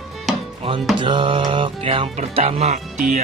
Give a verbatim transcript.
Untuk yang pertama dia